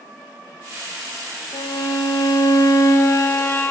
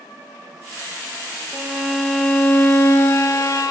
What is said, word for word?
(no speech)